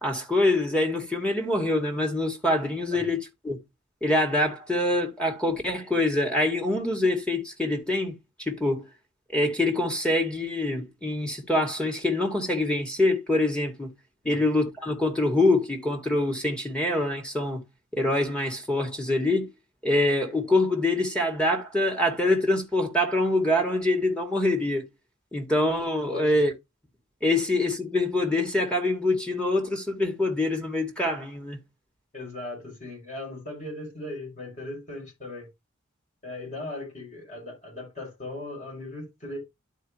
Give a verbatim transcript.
as coisas. Aí no filme ele morreu, né? Mas nos quadrinhos ele, tipo, ele adapta a qualquer coisa. Aí um dos efeitos que ele tem, tipo, é que ele consegue, em situações que ele não consegue vencer, por exemplo, ele lutando contra o Hulk, contra o Sentinela, né, que são heróis mais fortes ali, é, o corpo dele se adapta a teletransportar para um lugar onde ele não morreria. Então, é, esse, esse superpoder você acaba embutindo outros superpoderes no meio do caminho, né? Exato, assim. É, eu não sabia desse daí, mas interessante também. É, e da hora que a adaptação ao nível extremo.